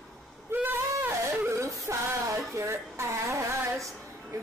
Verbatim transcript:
Well, fuck your ass.